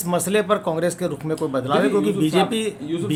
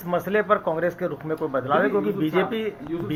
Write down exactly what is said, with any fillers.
इस मसले पर कांग्रेस के रुख में कोई बदलाव है? क्योंकि बीजेपी